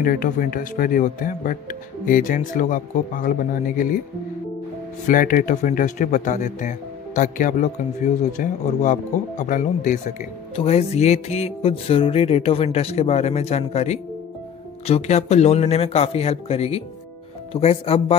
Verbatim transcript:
Rate of interest पर ही होते हैं, बट एजेंट्स लोग आपको पागल बनाने के लिए फ्लैट रेट ऑफ इंटरेस्ट भी बता देते हैं ताकि आप लोग कंफ्यूज हो जाएं और वो आपको अपना लोन दे सके। तो गाइज ये थी कुछ ज़रूरी रेट ऑफ इंटरेस्ट के बारे में जानकारी जो कि आपको लोन लेने में काफ़ी हेल्प करेगी। तो गाइज अब